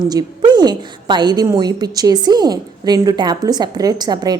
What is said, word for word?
అని చెప్పి పైది మూయిపిచ్చేసి రెండు ట్యాప్లు సెపరేట్ సెపరేట్